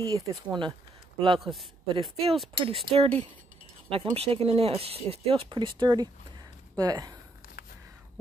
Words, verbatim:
See if it's want to blow, cause, but it feels pretty sturdy. Like I'm shaking it now, it feels pretty sturdy, but